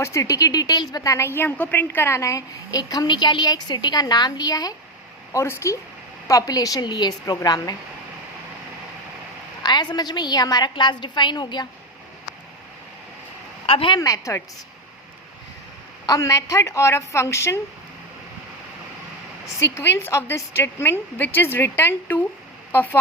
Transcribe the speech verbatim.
और सिटी की डिटेल्स बताना है, ये हमको प्रिंट कराना है। एक हमने क्या लिया, एक सिटी का नाम लिया है और उसकी पॉपुलेशन ली है इस प्रोग्राम में। आया समझ में? ये हमारा क्लास डिफाइन हो गया। अब है मेथड्स। अ मेथड और a function sequence of the statement which is written to perform